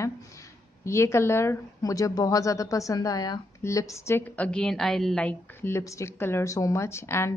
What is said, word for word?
ये कलर मुझे बहुत ज़्यादा पसंद आया। Lipstick, again I like lipstick colour so much and